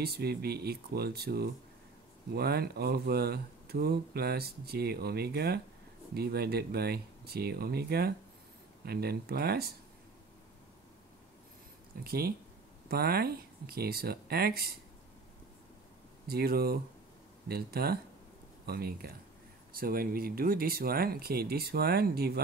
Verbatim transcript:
this will be equal to one over two plus j omega divided by j omega, and then plus, okay, pi, okay, so x zero delta omega. So when we do this one, okay, this one divide